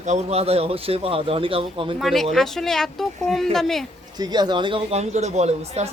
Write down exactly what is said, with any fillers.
কাপড় পাওয়া যায় অবশ্যই পাওয়া যায়, অনেক আপু কমেন্ট করে বলে আসলে এত কম দামে ঠিকই আছে, অনেক আপু কমেন্ট করে বলে বুঝতে